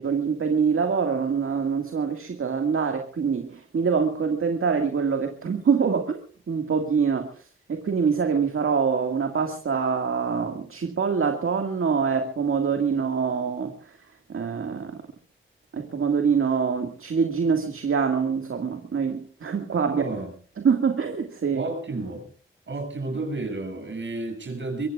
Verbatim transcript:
con gli impegni di lavoro non non sono riuscita ad andare, quindi mi devo accontentare di quello che trovo un pochino. E quindi mi sa che mi farò una pasta cipolla, tonno e pomodorino, ehm, e pomodorino ciliegino siciliano, insomma, noi qua abbiamo. Oh, Sì. ottimo, ottimo davvero. E c'è da dire